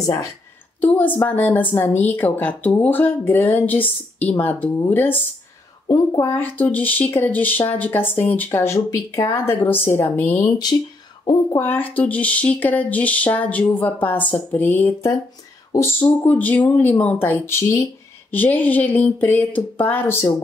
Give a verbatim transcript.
duas bananas nanica ou caturra, grandes e maduras, um quarto de xícara de chá de castanha de caju picada grosseiramente, um quarto de xícara de chá de uva passa preta, o suco de um limão Tahiti, gergelim preto para o seu